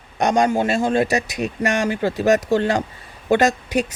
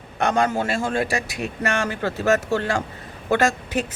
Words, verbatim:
আমার মনে হলো এটা ঠিক না, আমি প্রতিবাদ করলাম। ওটা ঠিক